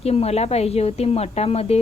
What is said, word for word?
की मला पाहिजे होती मठामध्ये